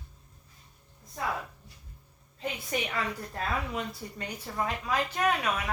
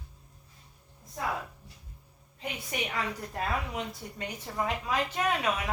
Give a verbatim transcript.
So, P C Underdown wanted me to write my journal, and